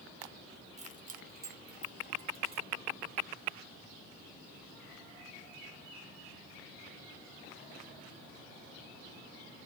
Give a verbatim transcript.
(no speech)